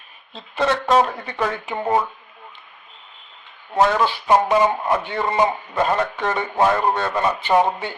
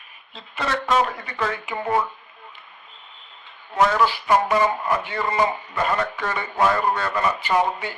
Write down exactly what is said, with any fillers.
ഇത്തരക്കാർ ഇത് കഴിക്കുമ്പോൾ വയറ് സ്തംഭനം, അജീർണം, ദഹനക്കേട്, വയറുവേദന, ഛർദി,